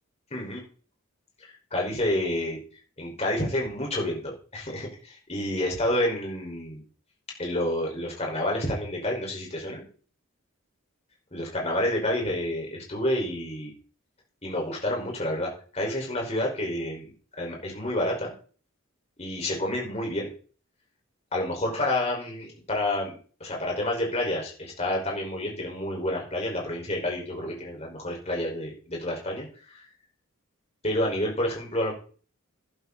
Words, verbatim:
Ujú. Cádiz, eh, en Cádiz hace mucho viento. Y he estado en, en lo- los carnavales también de Cádiz, no sé si te suenan. Los carnavales de Cádiz eh, estuve y, y me gustaron mucho, la verdad. Cádiz es una ciudad que además, es muy barata y se come muy bien. A lo mejor para, mm, para, o sea, para temas de playas está también muy bien, tiene muy buenas playas. La provincia de Cádiz yo creo que tiene las mejores playas de, de toda España. Pero a nivel, por ejemplo,